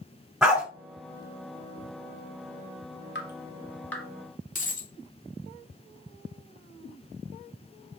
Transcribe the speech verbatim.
(no speech)